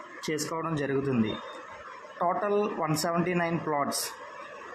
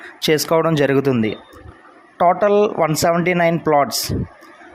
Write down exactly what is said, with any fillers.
చేసుకోవడం జరుగుతుంది. Total one seventy nine plots